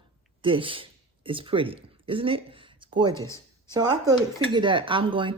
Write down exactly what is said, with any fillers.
dish is pretty, isn't it? It's gorgeous. So I thought, figured that I'm going